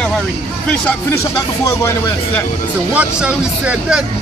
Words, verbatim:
Finish up, finish up that before we go anywhere. So what shall we say then?